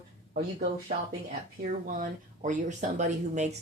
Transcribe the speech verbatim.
or you go shopping at Pier one, or you're somebody who makes